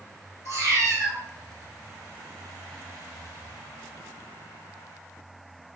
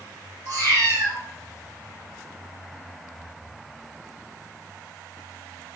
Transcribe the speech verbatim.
(no speech)